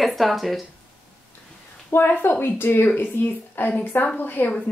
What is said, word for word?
Get started. What I thought we'd do is use an example here with